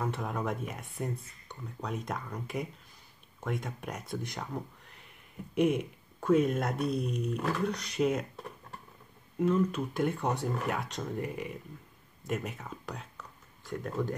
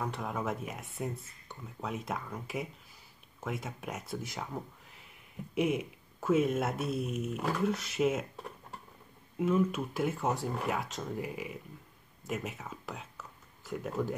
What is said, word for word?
tanto la roba di Essence, come qualità anche, qualità-prezzo diciamo, e quella di Yves Rocher non tutte le cose mi piacciono de, del make up, ecco, se devo